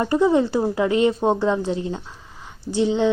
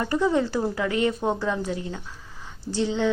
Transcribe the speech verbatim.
అటుగా వెళ్తూ ఉంటాడు ఏ ప్రోగ్రాం జరిగినా. జిల్లా